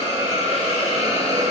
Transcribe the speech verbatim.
(no speech)